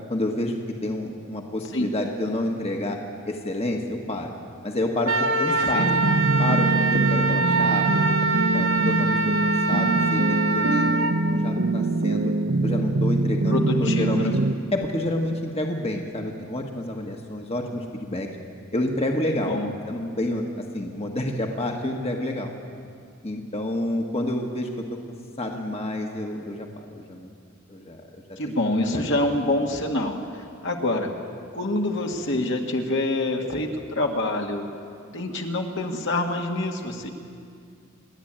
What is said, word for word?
Quando eu vejo que tem um uma Sim. possibilidade de eu não entregar excelência, eu paro. Mas aí eu paro por cansaço, paro porque eu quero relaxar, não, porque eu realmente estou cansado, sei que aquilo ali já não está sendo eu já não estou entregando o que eu Produtivo, geralmente né. é porque eu geralmente entrego bem, sabe, eu tenho ótimas avaliações, ótimos feedbacks, eu entrego legal, eu não tenho, assim, modéstia à parte, eu entrego legal. Então, quando eu vejo que eu estou cansado demais, eu eu já paro, eu já não eu já eu já Que deixo bom, isso já é um bom sinal. Agora, quando você já tiver feito o trabalho, tente não pensar mais nisso, você